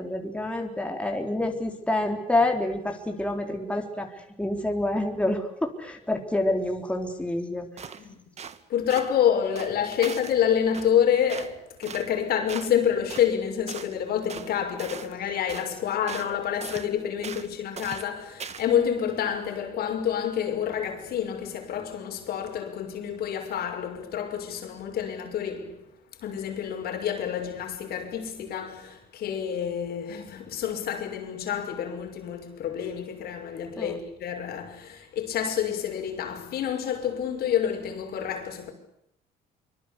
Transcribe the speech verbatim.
praticamente è inesistente, devi farti chilometri in palestra inseguendolo per chiedergli un consiglio. Purtroppo la scelta dell'allenatore, che per carità non sempre lo scegli, nel senso che delle volte ti capita perché magari hai la squadra o la palestra di riferimento vicino a casa, è molto importante, per quanto anche un ragazzino che si approccia a uno sport e continui poi a farlo. Purtroppo ci sono molti allenatori, ad esempio in Lombardia per la ginnastica artistica, che sono stati denunciati per molti molti problemi che creano gli atleti per eccesso di severità. Fino a un certo punto io lo ritengo corretto, soprattutto